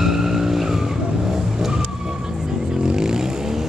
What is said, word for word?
(no speech)